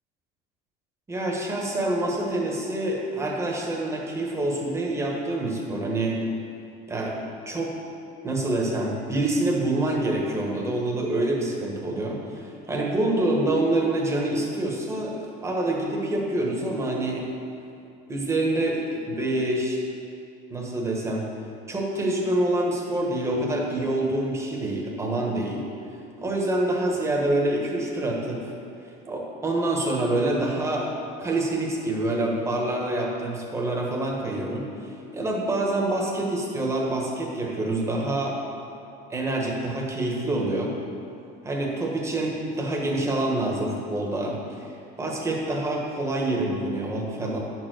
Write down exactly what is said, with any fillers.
Ya, şahsen masa tenisi arkadaşlarımla keyif olsun diye yaptığım bir spor. Hani, ya, çok nasıl desem, birisini bulman gerekiyor onda da. Onda da öyle bir sıkıntı oluyor. Hani, bulduğunda onların da canı istiyorsa arada gidip yapıyoruz ama, hani, üzerinde beş nasıl desem, çok tecrübem olan bir spor değil. O kadar iyi olduğum bir şey değil, alan değil. O yüzden daha ziyade böyle iki üç tur atıp o ondan sonra böyle daha calisthenics gibi böyle barlarda yaptığım sporlara falan kayıyorum. Ya da bazen basket istiyorlar, basket yapıyoruz. Daha enerjik, daha keyifli oluyor. Hani top için daha geniş alan lazım futbolda. Basket daha kolay yere bulunuyor falan.